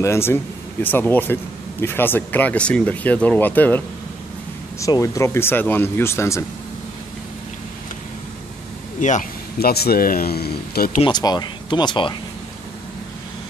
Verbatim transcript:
The engine, it's not worth it. If it has a crack, a cylinder head or whatever, so we drop inside one used engine. Yeah, that's the, the too much power, too much power.